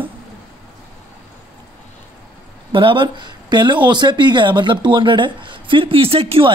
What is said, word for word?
बराबर, पहले ओ से पी गया मतलब टू हंड्रेड है, फिर पी से क्यू आया